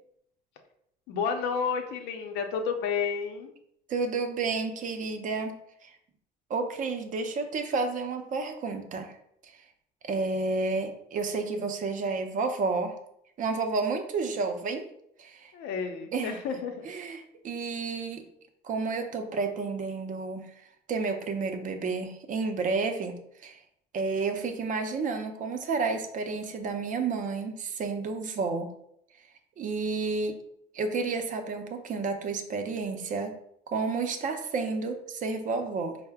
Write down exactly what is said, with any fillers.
Boa noite, linda. Tudo bem? Tudo bem, querida? Ô, Cris, deixa eu te fazer uma pergunta. É, eu sei que você já é vovó, uma vovó muito jovem, Eita. e como eu tô pretendendo ter meu primeiro bebê em breve, é, eu fico imaginando como será a experiência da minha mãe sendo vó. E eu queria saber um pouquinho da tua experiência, como está sendo ser vovó.